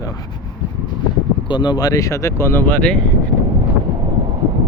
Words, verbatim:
কোনো বারের সাথে কোনো বারে